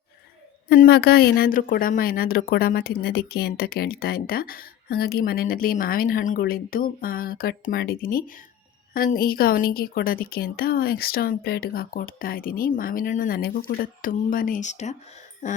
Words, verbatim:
ನನ್ನ ಮಗ ಏನಾದರೂ ಕೊಡಮ್ಮ, ಏನಾದರೂ ಕೊಡಮ್ಮ ತಿನ್ನೋದಿಕ್ಕೆ ಅಂತ ಕೇಳ್ತಾ ಇದ್ದ. ಹಾಗಾಗಿ ಮನೆಯಲ್ಲಿ ಮಾವಿನ ಹಣ್ಣುಗಳಿದ್ದು ಕಟ್ ಮಾಡಿದ್ದೀನಿ. ಹಂಗೆ ಈಗ ಅವನಿಗೆ ಕೊಡೋದಕ್ಕೆ ಅಂತ ಎಕ್ಸ್ಟ್ರಾ ಒಂದು ಪ್ಲೇಟ್ಗೆ ಹಾಕ್ಕೊಡ್ತಾ ಇದ್ದೀನಿ. ಮಾವಿನ ಹಣ್ಣು ನನಗೂ ಕೂಡ ತುಂಬಾ ಇಷ್ಟ.